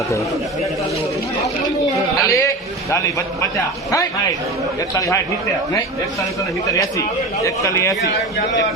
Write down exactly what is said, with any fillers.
ચાલીસ પચાસ એકતાલીસ સાઠ સિત્તેર એકતાલીસ સિત્તેર એસી એકતાલીસ એસી